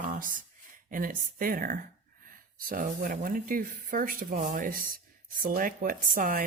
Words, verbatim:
across, and it's thinner. So what I want to do first of all is select what side